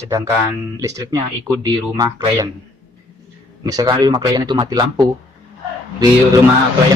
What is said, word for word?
sedangkan listriknya ikut di rumah klien. Misalkan di rumah klien itu mati lampu, di rumah klien